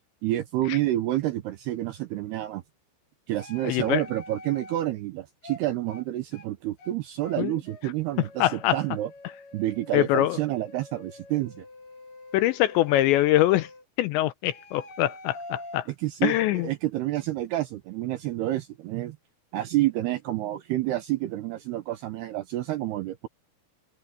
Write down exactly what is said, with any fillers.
Y fue un ida y vuelta que parecía que no se terminaba más. Que la señora decía, bueno, pero ¿por qué me cobran? Y la chica en un momento le dice, porque usted usó la luz, usted misma me está aceptando de que calefacción a la casa Resistencia. Pero esa comedia, viejo, no veo. Es que sí, es que termina siendo el caso, termina siendo eso. Tenés, así tenés como gente así que termina haciendo cosas más graciosas, como después